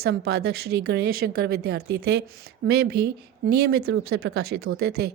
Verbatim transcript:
संपादक श्री गणेश शंकर विद्यार्थी थे में भी नियमित रूप से प्रकाशित होते थे।